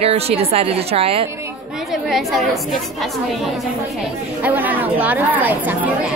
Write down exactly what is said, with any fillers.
She decided to try it. When I decided to skip the passenger, I went on a lot of flights after that.